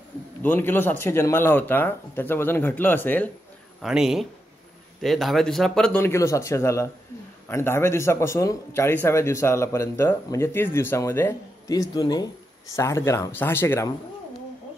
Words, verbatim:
दोन किलो सातशे जन्माला होता, त्याचं वजन घटलं असेल आणि ते दहाव्या दिवसाला परत दोन किलो सातशे झालं आणि दहाव्या दिवसापासून चाळीसाव्या दिवसाला पर्यंत म्हणजे तीस दिवसामध्ये तीस दुनी साठ ग्राम सहाशे ग्राम